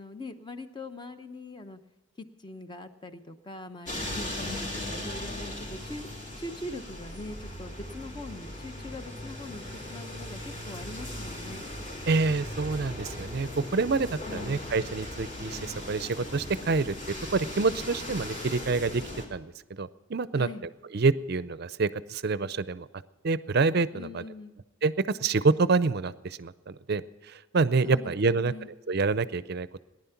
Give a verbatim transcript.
のね、割と周りにあのキッチンがあったりとか、周りに空間があったりとか色々あるけど、ちゅ集中力がね、ちょっと別の方に集中が別の方に行ってしまうことが結構ありますもんね。ええ、そうなんですよね。こう、これまでだったらね、会社に通勤してそこで仕事して帰るっていうところで気持ちとしてもね、切り替えができてたんですけど、今となってははい。こう家っていうのが生活する場所でもあって、プライベーうんうトな場でもあん。って、で、かつ仕事場にもなってしまったので、まあね、やっぱそうです家の中でね。そうやらなきゃいけないこと